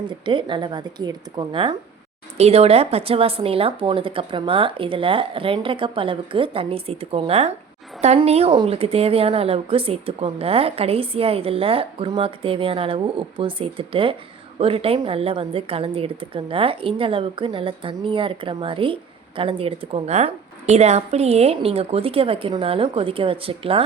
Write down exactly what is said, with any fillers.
வந்துட்டு நல்லா வதக்கி எடுத்துக்கோங்க. இதோட பச்சை வாசனைலாம் போனதுக்கப்புறமா இதில் ரெண்டரை கப் அளவுக்கு தண்ணி சேர்த்துக்கோங்க. தண்ணி உங்களுக்கு தேவையான அளவுக்கு சேர்த்துக்கோங்க. கடைசியாக இதில் குருமாவுக்கு தேவையான அளவு உப்பும் சேர்த்துட்டு ஒரு டைம் நல்லா வந்து கலந்து எடுத்துக்கோங்க. இந்த அளவுக்கு நல்லா தண்ணியாக இருக்கிற மாதிரி கலந்து எடுத்துக்கோங்க. இதை அப்படியே நீங்கள் கொதிக்க வைக்கணுன்னாலும் கொதிக்க வச்சுக்கலாம்.